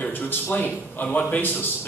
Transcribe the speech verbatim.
To explain on what basis